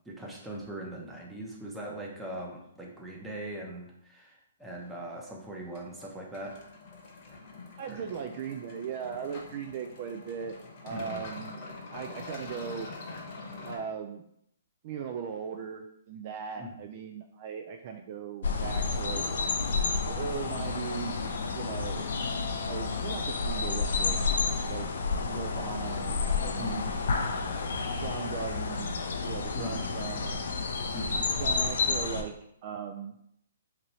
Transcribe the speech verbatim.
your touchstones were in the nineties. Was that like um like Green Day and and uh Sum forty-one, stuff like that? I did like Green Day, yeah. I like Green Day quite a bit. Um, I, I kind of go um, even a little older than that. I mean, I, I kind of go back to like the early nineties. You know, I was not just Green Day, like like Nirvana, Soundgarden, you know, the grunge stuff. So I feel like um,